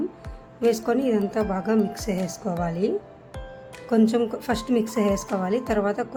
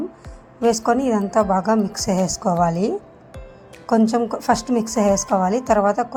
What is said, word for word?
వేసుకొని ఇదంతా బాగా మిక్స్ చేసుకోవాలి. కొంచెం ఫస్ట్ మిక్స్ చేసుకోవాలి. తర్వాత